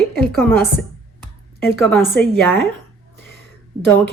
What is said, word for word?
Elle commençait, elle commençait hier. Donc,